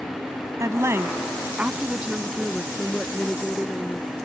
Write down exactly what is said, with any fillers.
At length, after the temperature was somewhat mitigated and the